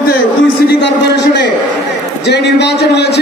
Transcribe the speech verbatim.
দুই সিটি কর্পোরেশনে যে নির্বাচন হয়েছে